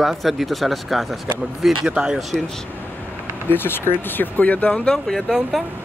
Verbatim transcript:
Basta dito sa Las Casas, kaya mag-video tayo since this is courtesy of Kuya Dongdong. Kuya Dongdong,